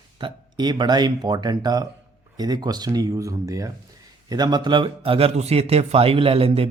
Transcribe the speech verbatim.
ਤਾਂ ਇਹ ਬੜਾ ਇੰਪੋਰਟੈਂਟ ਆ, ਇਹਦੇ ਕੁਐਸਚਨ ਯੂਜ਼ ਹੁੰਦੇ ਆ। ਇਹਦਾ ਮਤਲਬ ਅਗਰ ਤੁਸੀਂ ਇੱਥੇ ਫਾਈਵ ਲੈ ਲੈਂਦੇ